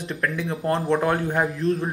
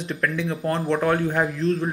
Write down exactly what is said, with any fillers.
depending upon what all you have used will